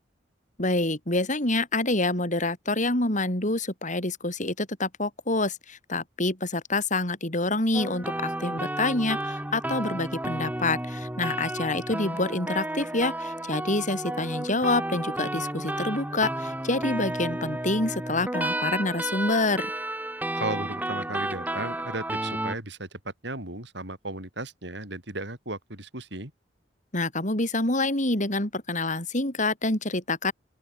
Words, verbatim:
Baik, biasanya ada ya moderator yang memandu supaya diskusi itu tetap fokus, tapi peserta sangat didorong nih untuk aktif bertanya atau berbagi pendapat. Nah, acara itu dibuat interaktif ya, jadi sesi tanya jawab dan juga diskusi terbuka jadi bagian penting setelah pemaparan narasumber. Kalau baru pertama kali datang, ada tips supaya bisa cepat nyambung sama komunitasnya dan tidak kaku waktu diskusi. Nah, kamu bisa mulai nih dengan perkenalan singkat dan ceritakan